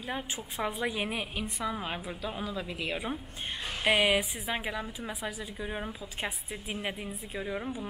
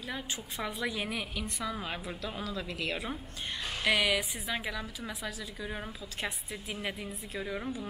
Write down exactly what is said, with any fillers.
Çok fazla yeni insan var burada, onu da biliyorum. Ee, sizden gelen bütün mesajları görüyorum, podcast'ı dinlediğinizi görüyorum. Bunlar